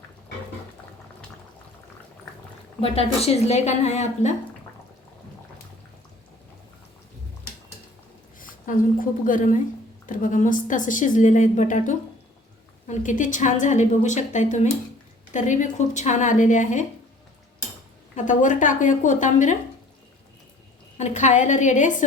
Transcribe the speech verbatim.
बटाटो शिजले का नाही आपला? अजून खूप गरम आहे. तर बघा मस्त असं शिजलेलं आहेत बटाटो आणि किती छान झाले बघू शकताय तुम्ही. तरी बी खूप छान आलेले आहे. आता वर टाकूया कोथिंबीर आणि खायला रेडी आहे.